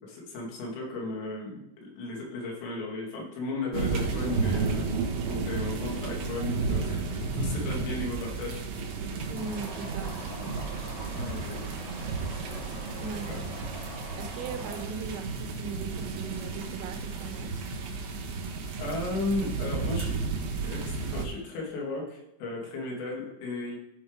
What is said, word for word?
C'est c'est un c'est un peu comme, heu, les les iPhones aujourd'hui, enfin tout le monde n'a pas les iPhones, mais heu, tout le monde a maintenant iPhone, heu, tout se passe bien niveau partage. Mmh, c'est ça. Ouais. Est-ce qu'il y a par exemple des artistes ou des musiques que tu as découverts récemment? Hem, alors moi je enfin je suis très, très rock, heu, très métal et